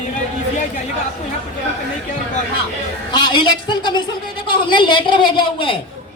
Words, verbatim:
हाँ, election commission को देखो हमने लेटर भेजा हुआ है